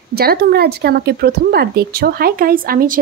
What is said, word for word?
যারা তোমরা আজকে আমাকে প্রথমবার দেখছো, হাই গাইস, আমি